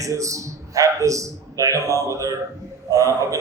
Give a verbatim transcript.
have this dilemma whether uh,